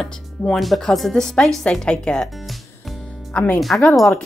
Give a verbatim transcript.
one because of the space they take up. I mean, I got a lot of